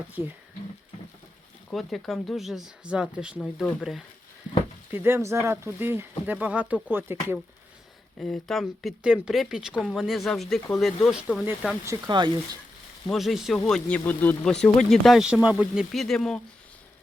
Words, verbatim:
Котикам дуже затишно і добре. Підемо зараз туди, де багато котиків. Там під тим припічком вони завжди, коли дощ, то вони там чекають. Може і сьогодні будуть, бо сьогодні далі, мабуть, не підемо.